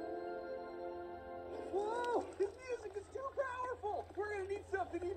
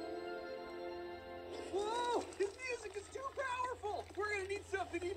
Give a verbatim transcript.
Whoa! His music is too powerful! We're gonna need something even